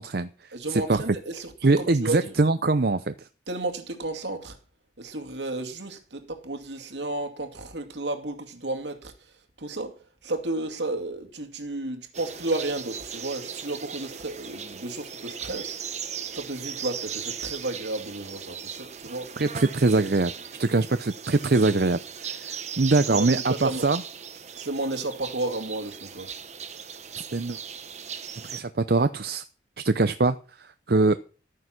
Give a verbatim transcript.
M'entraîne. Je C'est m'entraîne parfait. et surtout Tu es quand tu as exactement comme moi, en fait. tellement tu te concentres sur euh, juste ta position, ton truc, la boule que tu dois mettre, tout ça, ça te, ça, tu, tu, tu penses plus à rien d'autre, tu vois. Si tu as beaucoup de, stress, de choses qui te stressent, ça te vide la tête et c'est très agréable de voir ça, tu sais, tu vois. Très, très, très agréable. Je te cache pas que c'est très, très agréable. D'accord, En mais tout à cas, ça part me- ça, c'est mon échappatoire à moi, le football. c'est notre échappatoire à tous. Je te cache pas que